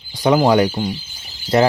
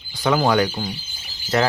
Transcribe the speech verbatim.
আসসালামু আলাইকুম। যারা